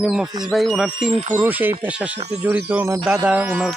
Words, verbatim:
মফিজ ভাই ওনার তিন পুরুষ এই পেশার সাথে জড়িত, ওনার দাদা, ওনার